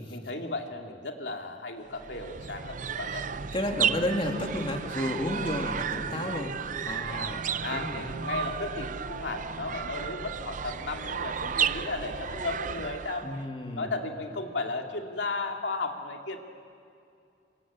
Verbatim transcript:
Mình thấy như vậy nên mình rất là hay uống cà phê vào buổi sáng và buổi tối. Cái tác động nó đến ngay lập tức luôn hả? Vừa uống vô là nó tỉnh táo luôn. À, ngay lập tức thì cũng phải nó mất khoảng tầm năm đến mười phút mình nghĩ là để cho cái ngấm người sao. Nói thật thì mình không phải là chuyên gia khoa học này kia.